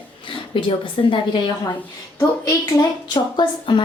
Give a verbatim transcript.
video પસંદ આવી રહ્યો હોય તો એક લાઈક ચોક્કસ